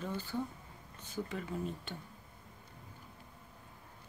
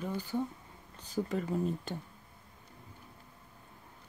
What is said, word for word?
Roso, súper bonito.